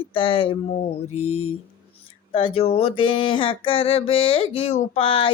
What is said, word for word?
तय मोरी। तजो देह करबे उपाय